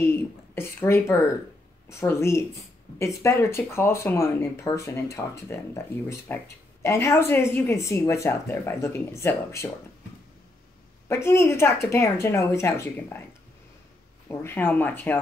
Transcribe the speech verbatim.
a scraper for leads. It's better to call someone in person and talk to them that you respect. And houses, you can see what's out there by looking at Zillow, sure. But you need to talk to parents to know which house you can buy or how much help.